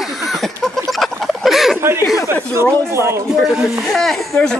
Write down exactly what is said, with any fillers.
There's rolls like there's